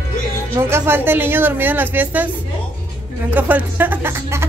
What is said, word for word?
Nunca falta el niño dormido en las fiestas. Nunca falta.